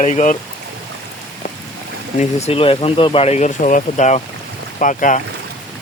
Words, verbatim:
বাড়িঘর নিচে ছিল, এখন তো বাড়িঘর সব আছে দা পাকা।